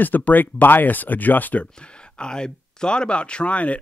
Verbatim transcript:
is the brake bias adjuster. I thought about trying it.